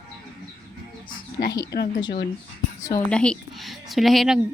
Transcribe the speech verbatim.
lahi ra gud. So lahi so lahi ra